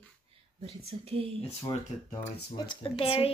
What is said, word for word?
But it's okay. It's worth it though. It's worth it's it. Very